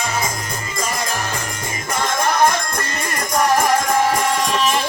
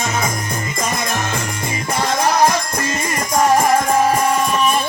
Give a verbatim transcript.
Sitaram Sitaram Sitaram